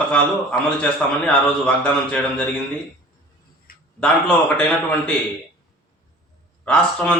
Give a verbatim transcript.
పథకాలు అమలు చేస్తామని ఆ రోజు వాగ్దానం చేయడం జరిగింది. దాంట్లో ఒకటైనటువంటి రాష్ట్రం